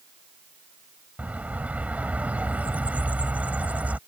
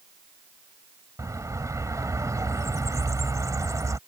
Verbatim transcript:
(no speech)